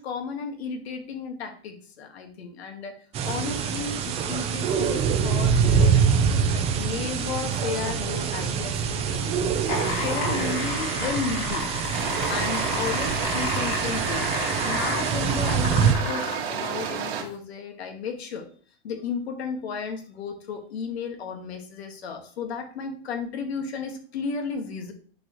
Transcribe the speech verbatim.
common and irritating tactics, uh, I think. And uh, honestly, it is because it never fair like fairly easy and always intentionally. Now, whenever I need to write any project, I make sure the important points go through email or messages uh, so that my contribution is clearly visible